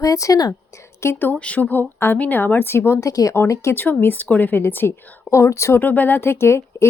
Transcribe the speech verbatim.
হয়েছে না? কিন্তু শুভ, আমি না আমার জীবন থেকে অনেক কিছু মিস করে ফেলেছি। ওর ছোটবেলা থেকে